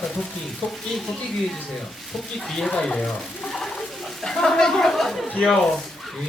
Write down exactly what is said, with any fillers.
토끼, 토끼, 토끼 귀 해주세요. 토끼 귀 해달래요. 귀여워.